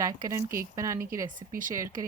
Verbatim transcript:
Black currant cake बनाने की recipe share करें।